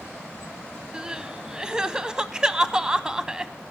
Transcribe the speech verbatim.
Oh God.